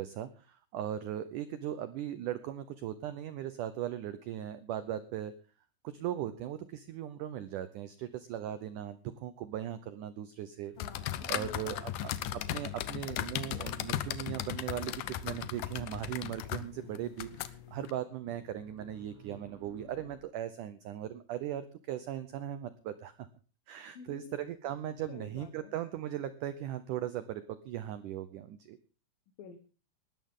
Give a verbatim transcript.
ऐसा और एक जो अभी लड़कों में कुछ होता नहीं है, मेरे साथ वाले लड़के हैं, बात-बात पे कुछ लोग होते हैं, वो तो किसी भी उम्र में मिल जाते हैं, स्टेटस लगा देना, दुखों को बयाँ करना दूसरे से और अप अपने अपने मुँह मिट्ठू मियाँ बनने वाले भी कितने मैंने देखे हैं हमारी उम्र के, हमसे बड़े भी, हर बात में मैं करेंगे, मैंने ये किया, मैंने वो किया, अरे मैं तो ऐसा इंसान हूँ, अरे अरे यार तू कैसा इंसान है हमें मत बता। तो इस तरह के काम मैं जब सही नहीं बात है। करता हूँ, तो मुझे लगता है कि हाँ, थोड़ा-सा परिपक्व यहाँ भी हो गया हूँ। जी। बिल्कुल।